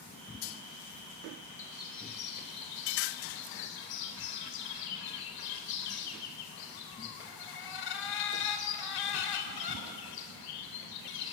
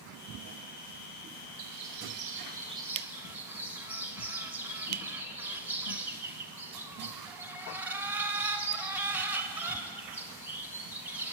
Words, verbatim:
(no speech)